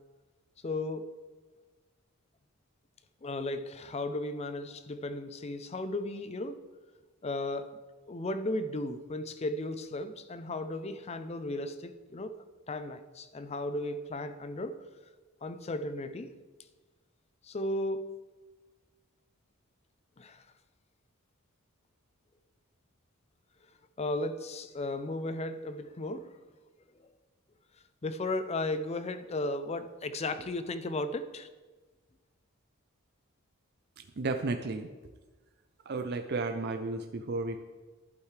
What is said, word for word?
So, uh, like, how do we manage dependencies? How do we, you know, uh, what do we do when schedule slips, and how do we handle realistic, you know, timelines, and how do we plan under uncertainty? So, uh, let's uh, move ahead a bit more. Before I go ahead, uh, what exactly you think about it? Definitely. I would like to add my views before we